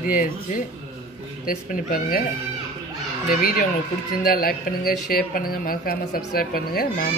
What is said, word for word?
Ready ஆயிடுச்சு. Taste பண்ணி பாருங்கள். இந்த வீடியோ உங்களுக்கு பிடிச்சிருந்தா லைக் பண்ணுங்கள், ஷேர் பண்ணுங்கள், மறக்காமல் சப்ஸ்கிரைப் பண்ணுங்கள். மாமா